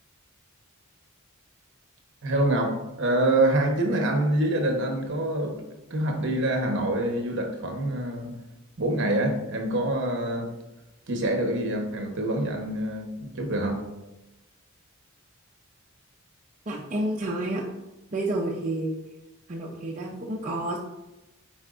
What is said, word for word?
Hello Ngọc, ờ, hai chín này anh với gia đình anh có kế hoạch đi ra Hà Nội du lịch khoảng uh, bốn ngày á, em có ờ, chia sẻ được cái gì không? Em tư vấn cho anh ờ, chút được không? Dạ em chào anh ạ. Bây giờ thì Hà Nội thì đang cũng có